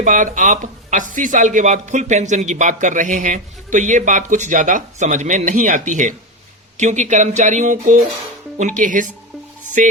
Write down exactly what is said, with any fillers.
बाद आप अस्सी साल के बाद फुल पेंशन की बात कर रहे हैं तो ये बात कुछ ज्यादा समझ में नहीं आती है, क्योंकि कर्मचारियों को उनके हिस्से